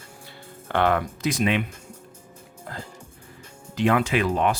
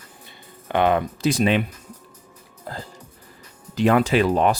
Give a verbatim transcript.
Um, decent name. Deontay Lawson.